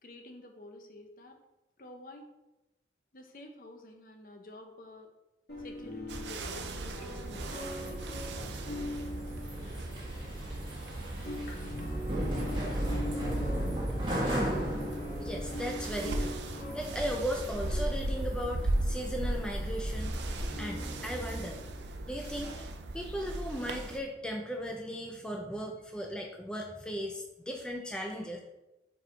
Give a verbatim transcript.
creating the policies that provide the safe housing and uh, job uh, security to every student. Yes, that's very true. Like I was also reading about seasonal migration and I wonder, do you think people who migrate temporarily for work for like work face different challenges?